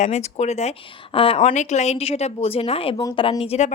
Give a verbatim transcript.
Damage করে দেয়। অনেক ক্লায়েন্টই সেটা বোঝে না এবং তারা নিজেরা